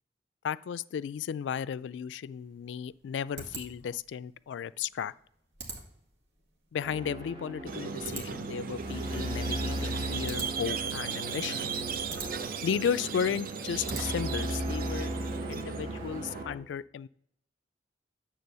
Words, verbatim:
That was the reason why revolution ne- never feel distant or abstract. Behind every political decision, there were people navigating fear, hope, and ambition. Leaders weren't just symbols, they were individuals under